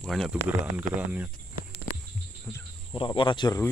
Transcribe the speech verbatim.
Banyak tuh gerakan-gerakannya. Ora ora jeru.